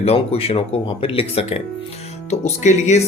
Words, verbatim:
Long क्वेश्चनों को वहाँ पर लिख सकें। तो उसके लिए